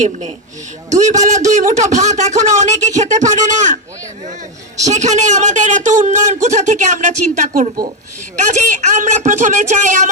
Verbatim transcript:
কেমনে দুই বেলা দুই মুঠো ভাত এখনো অনেকে খেতে পারে না, সেখানে আমাদের এত উন্নয়ন কোথা থেকে আমরা চিন্তা করব? কাজেই আমরা প্রথমে চাই